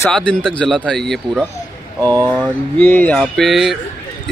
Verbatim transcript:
सात दिन तक जला था ये पूरा। और ये यहाँ पे